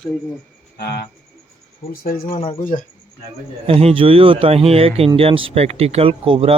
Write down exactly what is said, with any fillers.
હા ફૂલ સાઈઝમાં નાખું છે. અહીં જોયું તો અહીં એક ઇન્ડિયન સ્પેક્ટિકલ કોબ્રા